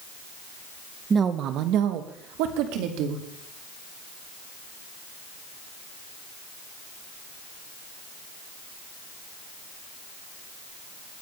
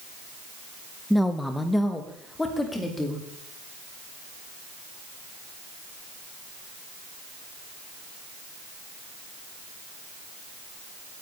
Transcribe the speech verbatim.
No, Mama, no. What good can it do?